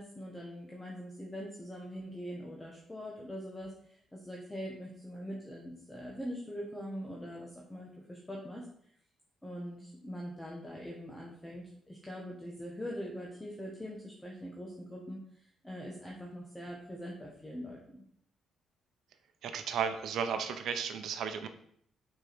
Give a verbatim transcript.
und dann gemeinsames Event zusammen hingehen oder Sport oder sowas, dass du sagst: „Hey, möchtest du mal mit ins, äh, Fitnessstudio kommen?“ oder was auch immer du für Sport machst und man dann da eben anfängt. Ich glaube, diese Hürde, über tiefe Themen zu sprechen in großen Gruppen, äh, ist einfach noch sehr präsent bei vielen Leuten. Ja, total. Also, du hast absolut recht und das habe ich im